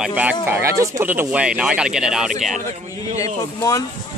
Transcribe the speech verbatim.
My backpack. I just put it away. Now I gotta get it out again. Pokemon.